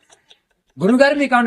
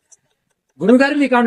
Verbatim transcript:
గురుగారు మీకు